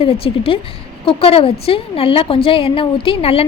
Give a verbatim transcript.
வச்சுக்கிட்டு குக்கரை வச்சு நல்லா கொஞ்சம் எண்ணெய் ஊற்றி நல்ல